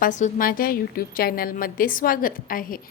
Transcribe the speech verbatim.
पासून माझ्या यूट्यूब चॅनलमध्ये स्वागत आहे।